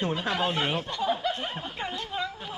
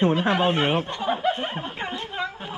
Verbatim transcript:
หัวหน้าเบาเหนือครับ